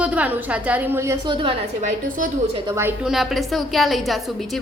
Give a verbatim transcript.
શોધવાનું છે, આ ચારે મૂલ્ય શોધવાના છે, વાય ટુ શોધવું છે તો વાય ટુ ને આપણે શું ક્યાં લઈ જઈશું, બીજી